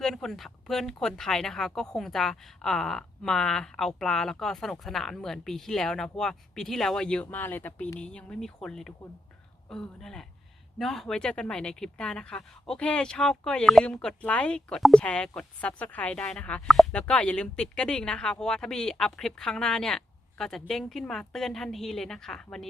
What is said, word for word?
พื่อนคนเพื่อนคนไทยนะคะก็คงจะมาเอาปลาแล้วก็สนุกสนานเหมือนปีที่แล้วนะเพราะว่าปีที่แล้วอะเยอะมากเลยแต่ปีนี้ยังไม่มีคนเลยทุกคนเออนั่นแหละเนาะไว้เจอกันใหม่ในคลิปหน้านะคะโอเคชอบก็อย่าลืมกดไลค์กดแชร์กด ซับสไครบ์ ได้นะคะแล้วก็อย่าลืมติดกระดิ่งนะคะเพราะว่าถ้ามีอัพคลิปครั้งหน้าเนี่ยก็จะเด้งขึ้นมาเตือนทันทีเลยนะคะวันนี้